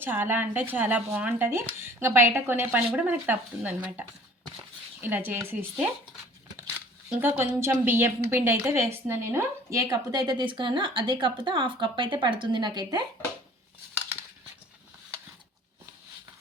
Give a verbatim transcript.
చాలా అంటే చాలా బాగుంటుంది. ఇంకా బయట కొనే పని కూడా మనకు తప్పుతుంది అనమాట ఇలా చేసి ఇస్తే. ఇంకా కొంచెం బియ్యం పిండి అయితే వేస్తున్నాను నేను. ఏ కప్పుతో అయితే తీసుకున్నానో అదే కప్పుతో హాఫ్ కప్ అయితే పడుతుంది నాకైతే.